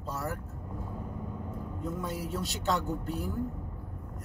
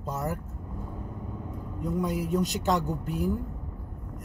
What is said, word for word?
Park, yung may yung Chicago Bean,